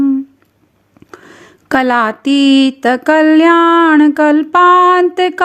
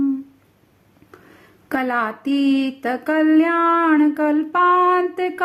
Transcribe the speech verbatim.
कलातीत कल्याण कल्पांत